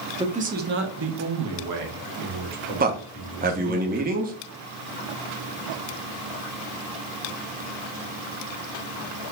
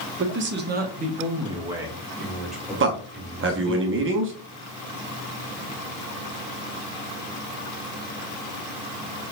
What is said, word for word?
But this is not the only way in which... But have you any meetings?